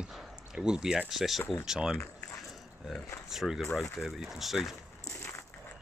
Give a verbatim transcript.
It will be access at all time uh, through the road there that you can see.